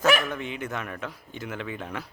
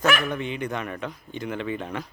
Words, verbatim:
സ്ഥലത്തുള്ള വീട് ഇതാണ് കേട്ടോ, ഇരുനില വീടാണ്.